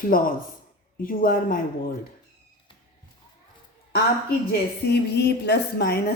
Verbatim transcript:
Flaws, you are my world. आपकी जैसी भी प्लस माइनस